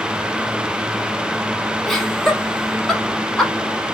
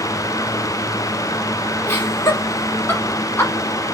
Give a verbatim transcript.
(no speech)